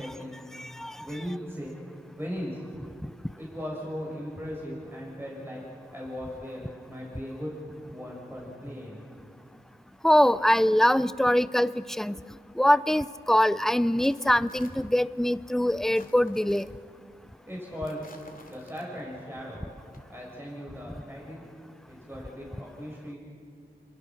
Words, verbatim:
When you say Venice. It was so impressive and felt like I was there. Might be a good one for the plane. Oh, I love historical fictions. What is called? I need something to get me through airport delay. It's called The Serpent's Shadow. I'll send you the title. It's got a bit of mystery